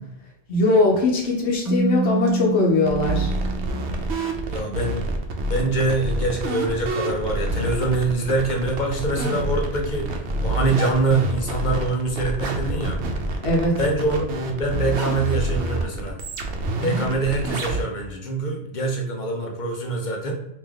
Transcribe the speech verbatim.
Yok, hiç gitmişliğim yok ama çok övüyorlar. Ya ben bence gerçekten övülecek kadar var ya. Televizyonu izlerken bile bak işte mesela oradaki o hani canlı insanların oyunu seyretmek dedin ya. Evet. Bence o, ben B K M'de yaşayabilirim mesela. B K M'de herkes yaşar bence. Çünkü gerçekten adamlar profesyonel zaten.